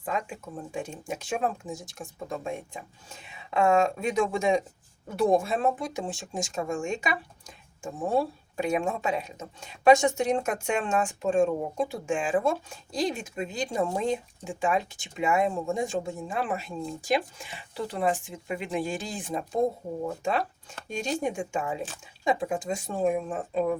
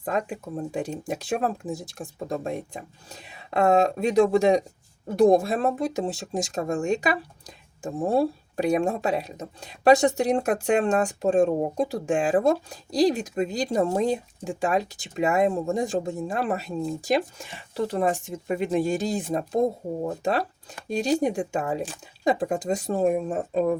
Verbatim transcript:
писати коментарі, якщо вам книжечка сподобається. Відео буде довге, мабуть, тому що книжка велика, тому приємного перегляду. Перша сторінка – це в нас пори року, тут дерево, і, відповідно, ми детальки чіпляємо, вони зроблені на магніті. Тут у нас, відповідно, є різна погода і різні деталі. Наприклад, весною,